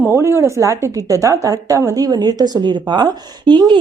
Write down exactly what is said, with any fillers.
மௌலியோட plot கிட்ட தான் கரெக்டா வந்து இவன் நிறுத்த சொல்லியிருப்பா. இங்க